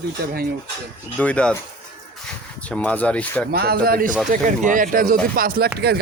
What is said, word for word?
দুইটা ভেঙে উঠছে, দুই দাঁত। আচ্ছা মাজার স্ট্রাকচারটা দেখতে পাচ্ছেন, এটা যদি পাঁচ লাখ টাকা